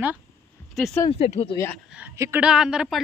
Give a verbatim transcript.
ना ते सनसेट होतो या इकडं अंधार पडला